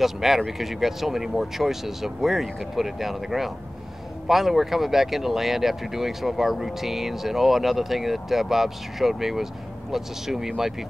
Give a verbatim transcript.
doesn't matter because you've got so many more choices of where you could put it down on the ground. Finally, we're coming back into land after doing some of our routines, and oh, another thing that uh, Bob showed me was, let's assume you might be